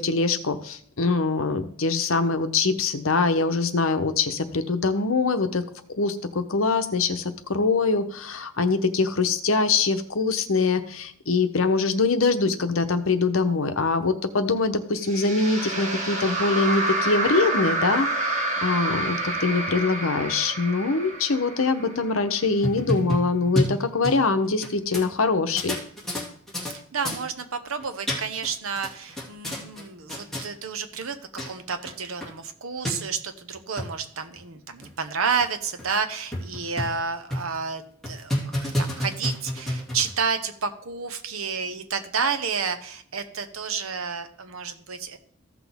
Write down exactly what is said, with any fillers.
тележку, м, те же самые вот чипсы, да, я уже знаю, вот сейчас я приду домой, вот так вкус такой классный, сейчас открою, они такие хрустящие, вкусные, и прям уже жду не дождусь, когда там приду домой. А вот подумать, допустим, заменить их на какие-то более не такие вредные, да, а, вот как ты мне предлагаешь, ну, чего-то я об этом раньше и не думала. Ну, это как вариант действительно хороший. Да, можно попробовать, конечно, м, вот э, ты уже привыкла к какому-то определенному вкусу, и что-то другое может там, и, там не понравиться, да, и а, а, т- там, ходить, читать упаковки и так далее, это тоже может быть